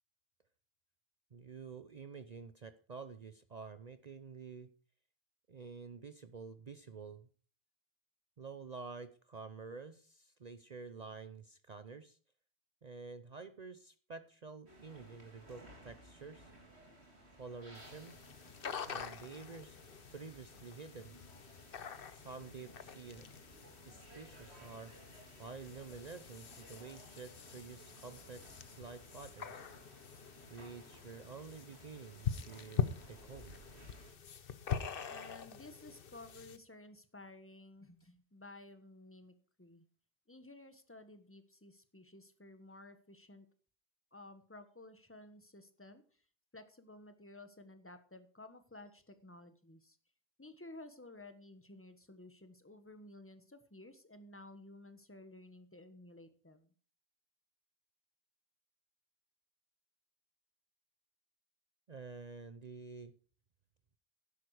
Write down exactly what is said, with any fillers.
New imaging technologies are making the invisible visible. Low light cameras, laser line scanners, and hyperspectral imaging reveal textures, coloration, and behaviors previously hidden. Some deep sea species are bioluminescent in ways that produce complex light patterns, which we're only beginning to decode. And these discoveries are inspiring biomimicry. Engineers study deep sea species for more efficient um, propulsion system, flexible materials, and adaptive camouflage technologies. Nature has already engineered solutions over millions of years, and now humans are learning to emulate them. And the